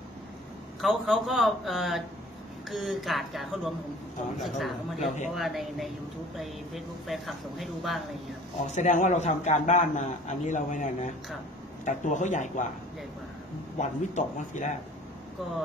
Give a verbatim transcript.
เขาเขาก็เอ่อคือกาดกาดเขารวมผมผมศึกษาเขามาเรียนเพราะว่าในในยูทูบในเฟซบุ๊กแฟนคลับส่งให้ดูบ้างอะไรอย่างเงี้ยครับอ๋อแสดงว่าเราทำการบ้านมาอันนี้เราไม่ได้นะครับแต่ตัวเขาใหญ่กว่าใหญ่กว่าหวั่นวิตกมาทีแรกก็